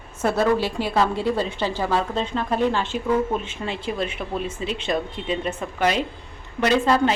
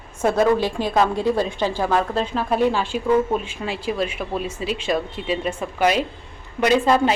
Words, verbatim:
सदर उल्लेखनीय कामगिरी वरिष्ठांच्या मार्गदर्शनाखाली नाशिक रोड पोलीस ठाण्याचे वरिष्ठ पोलीस निरीक्षक जितेंद्र सपकाळे, बडेसाहेब